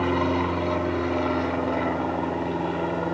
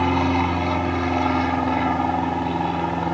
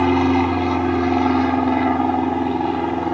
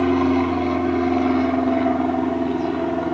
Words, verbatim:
(no speech)